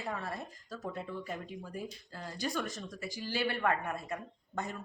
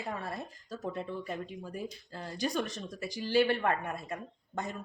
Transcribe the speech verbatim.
काय होणार आहे तर पोटॅटो कॅव्हिटीमध्ये जे सोल्युशन होतं त्याची लेवल वाढणार आहे, कारण बाहेरून